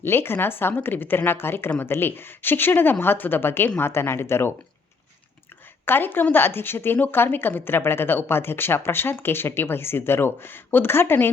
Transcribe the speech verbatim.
ಲೇಖನ ಸಾಮಗ್ರಿ ವಿತರಣಾ ಕಾರ್ಯಕ್ರಮದಲ್ಲಿ ಶಿಕ್ಷಣದ ಮಹತ್ವದ ಬಗ್ಗೆ ಮಾತನಾಡಿದರು. ಕಾರ್ಯಕ್ರಮದ ಅಧ್ಯಕ್ಷತೆಯನ್ನು ಕಾರ್ಮಿಕ ಮಿತ್ರ ಬಳಗದ ಉಪಾಧ್ಯಕ್ಷ ಪ್ರಶಾಂತ್ ಕೆ ಶೆಟ್ಟಿ ವಹಿಸಿದ್ದರು. ಉದ್ಘಾಟನೆ